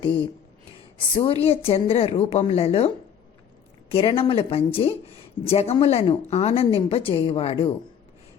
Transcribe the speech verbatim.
సూర్య చంద్ర రూపములలో కిరణములు పంచి జగములను ఆనందింపచేయువాడు.